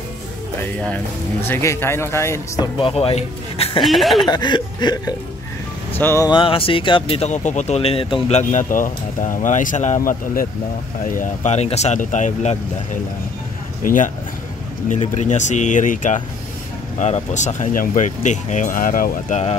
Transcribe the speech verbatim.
Ayan. Sige, kain lang kain. Istorbo ako ay. So mga kasikap, dito ko puputulin itong vlog na to. At uh, maraming salamat ulit, no? Kay uh, paring Kasado Tayo Vlog. Dahil uh, yun nga, nilibre niya si Rika para po sa kanyang birthday ngayong araw. At uh,